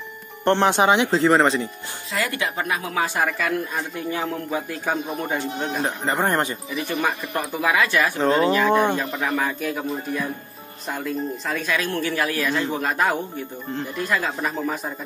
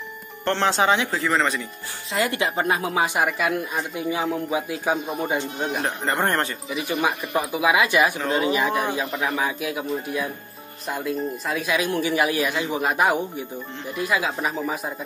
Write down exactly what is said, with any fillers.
Pemasarannya bagaimana Mas ini? Saya tidak pernah memasarkan, artinya membuat iklan promo dan sebagainya. Enggak, enggak pernah ya Mas ya? Jadi cuma ketok tular aja sebenarnya, oh. dari yang pernah pakai, kemudian saling saling sharing mungkin kali ya, hmm. saya juga nggak tahu gitu. Hmm. Jadi saya nggak pernah memasarkan.